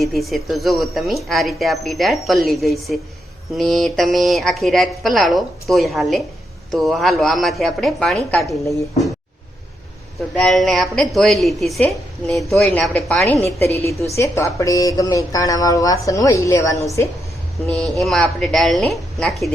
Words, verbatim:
લીધી છે। તો જુઓ તમે આ રીતે આપણી દાળ પલળી ગઈ છે ને તમે આખી રાત પલાળો તોય હાલે। તો હાલો આમાંથી આપણે પાણી કાઢી લઈએ। તો દાળને આપણે ધોઈ લીધી છે ને ધોઈને આપણે પાણી નીતરી લીધું છે। તો આપણે ગમે કાણાવાળું વાસણ હોય એ લેવાનું છે ને એમાં આપણે દાળને નાખી